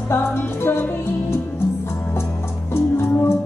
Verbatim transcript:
Bang kami